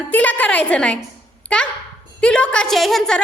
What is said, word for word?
तिला करायचं नाही का? ती लोकांची आहे, ह्यांचा